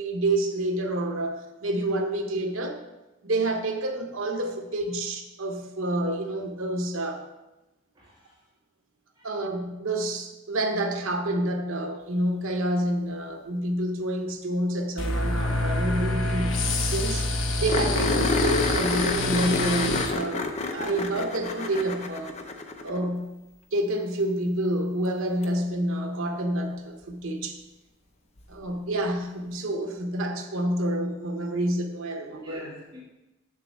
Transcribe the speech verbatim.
days later, or uh, maybe one week later, they had taken all the footage of uh, you know those uh, uh, those when that happened, that uh, you know chaos and uh, people throwing stones at someone, or uh, you know, looting things. They had taken footage of everything about it. Uh, I heard that they have uh, uh, taken few people, whoever has been uh, caught in that uh, footage. Uh, yeah, so that's one of the memories that I remember.